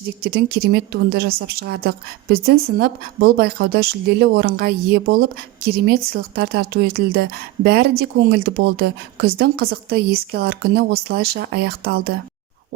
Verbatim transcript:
студенттерден керемет туынды жасап шығардық. Біздің сынып бұл байқауда жүлделі орынға ие болып, керемет сыйлықтар тарту етілді. Бәрі де көңілді болды. Күздің қызықты еске алар күні осылайша аяқталды.